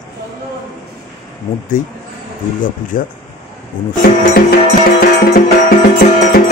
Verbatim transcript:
মধ্যেই দুর্গাপূজা অনুষ্ঠিত।